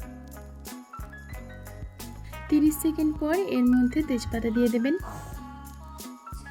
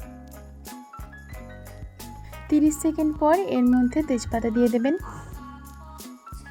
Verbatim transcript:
তিরিশ সেকেন্ড পর এর মধ্যে তেজপাতা দিয়ে দেবেন।